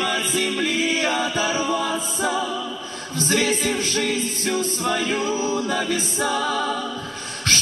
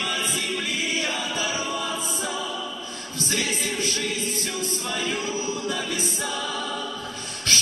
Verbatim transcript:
От земли оторваться, взвесив жизнь всю свою на весах.